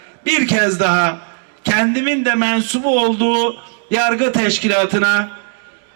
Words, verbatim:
Bir kez daha kendimin de mensubu olduğu yargı teşkilatına